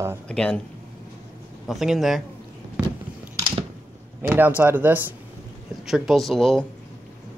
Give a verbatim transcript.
Uh, again, nothing in there. Main downside of this is the trigger pull's a little